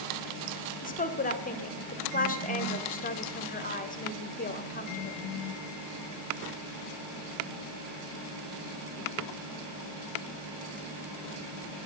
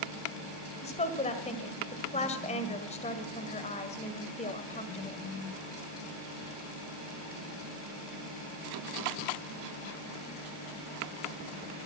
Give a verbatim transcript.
He spoke without thinking. The flash of anger which started from her eyes made him feel uncomfortable.